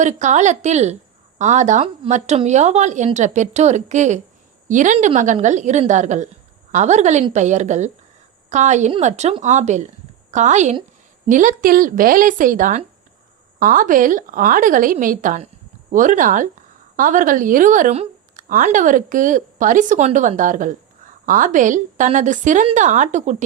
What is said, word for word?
ஒரு காலத்தில் ஆதாம் மற்றும் யோவாள் என்ற பெற்றோருக்கு இரண்டு மகன்கள் இருந்தார்கள். அவர்களின் பெயர்கள் காயின் மற்றும் ஆபேல். காயின் நிலத்தில் வேலை செய்தான். ஆபேல் ஆடுகளை மேய்த்தான். ஒரு நாள் அவர்கள் இருவரும் ஆண்டவருக்கு பரிசு கொண்டு வந்தார்கள். ஆபேல் தனது சிறந்த ஆட்டுக்குட்டி